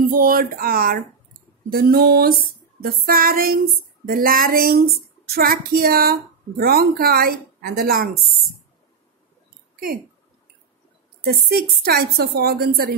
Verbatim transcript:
involved are the nose, the pharynx, the larynx, trachea, bronchi, and the lungs. Okay. The six types of organs are